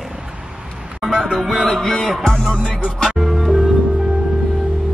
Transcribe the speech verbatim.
I'm about to win again. I know niggas.